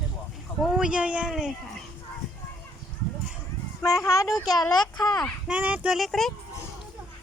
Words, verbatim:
โอ้เยอะแยะเลยค่ะมาคะดูแกะเล็กค่ะแน่ๆตัวเล็กๆ